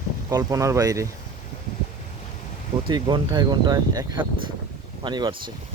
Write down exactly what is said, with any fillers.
কল্পনার বাইরে। প্রতি ঘন্টায় ঘন্টায় এক হাত পানি বাড়ছে।